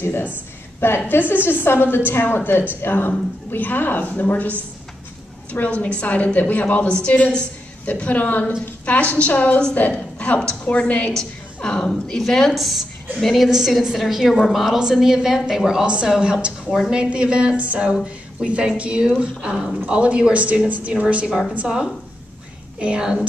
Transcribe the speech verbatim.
do this. But this is just some of the talent that um, we have, and we're just thrilled and excited that we have all the students that put on fashion shows, that helped coordinate um, events. Many of the students that are here were models in the event. They were also helped coordinate the event, so we thank you. Um, all of you are students at the University of Arkansas, and